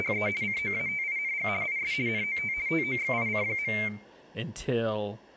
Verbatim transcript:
took a liking to him. Uh, she didn't completely fall in love with him until